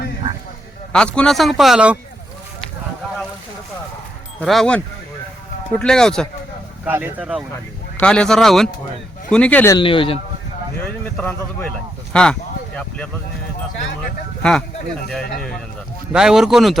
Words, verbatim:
आज कुणा संग पळाला हो? रावण कुठल्या गावचा? काल्याचा रावण. काल्याचा रावण. कुणी केलेलं नियोजन? नियोजन मित्रांचाच बैल आहे. हा आपल्याला नियोजन असल्यामुळे हा नियोजन झालं. ड्रायव्हर कोण होता?